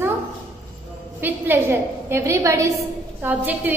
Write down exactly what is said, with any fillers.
Now, with pleasure, everybody's objective